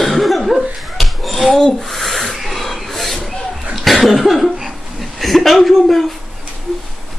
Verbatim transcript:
Oh! How's your mouth?